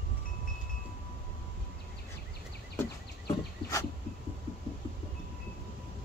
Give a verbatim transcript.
(no speech)